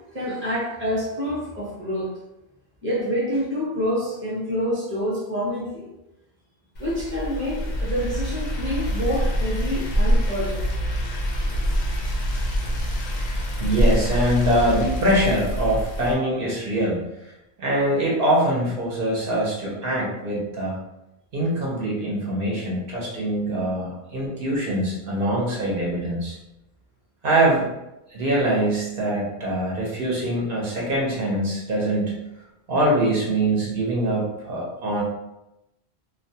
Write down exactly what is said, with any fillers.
can act as proof of growth, yet waiting too close can close doors permanently, which can make the decision feel both heavy and urgent. Yes, and uh, the pressure of timing is real, and it often forces us to act with uh, incomplete information, trusting uh, intuitions alongside evidence. I have realized that uh, refusing a second chance doesn't always means giving up uh, on